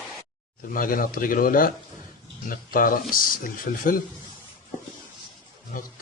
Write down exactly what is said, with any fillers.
مثل ما قلنا الطريقة الأولى نقطع رأس الفلفل، نقطع